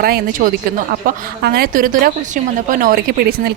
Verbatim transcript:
എന്ന് ചോദിക്കുന്നു. അപ്പോൾ അങ്ങനെ തുരുതുര ക്വസ്റ്റ്യൻ വന്നപ്പോൾ നോറയ്ക്ക് പിടിച്ചു നിൽക്കാൻ